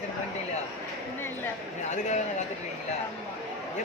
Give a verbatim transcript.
அதுக்காக காத்துட்டு இருக்கீங்களா?